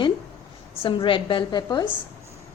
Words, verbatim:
in some red bell peppers,